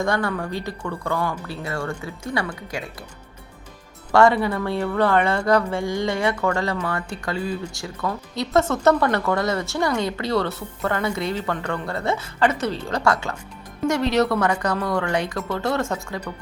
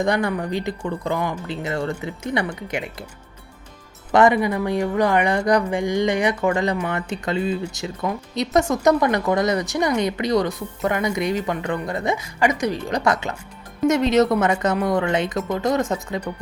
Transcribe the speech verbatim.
தான் நம்ம வீட்டுக்கு கொடுக்குறோம் அப்படிங்கிற ஒரு திருப்தி நமக்கு கிடைக்கும். பாருங்கள், நம்ம எவ்வளோ அழகாக வெள்ளையாக குடலை மாற்றி கழுவி வச்சுருக்கோம். இப்போ சுத்தம் பண்ண குடலை வச்சு நாங்கள் எப்படி ஒரு சூப்பரான கிரேவி பண்ணுறோங்கிறத அடுத்த வீடியோவில் பார்க்கலாம். இந்த வீடியோவுக்கு மறக்காமல் ஒரு லைக்கை போட்டு ஒரு சப்ஸ்கிரைப்